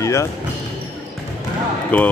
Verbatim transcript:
Go